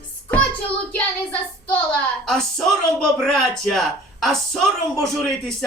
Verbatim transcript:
Скоче Лук'яни за стола. А сором бо, браття, а сором бо журитися.